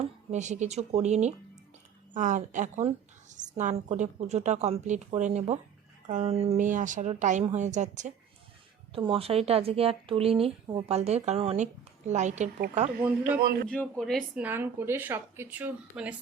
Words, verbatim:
বেশি কিছু করিনি। আর এখন স্নান করে পুজোটা কমপ্লিট করে নেব, কারণ মেয়ে আসারও টাইম হয়ে যাচ্ছে। তো মশারিটা আজকে আর তুলিনি গোপালদের, কারণ অনেক লাইটের পোকা। বন্ধুরা পুজো করে স্নান করে সব কিছু মানে